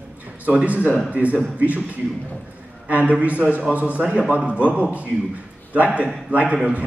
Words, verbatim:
So this is a, this is a visual cue. And the research also study about the verbal cue, like the, like the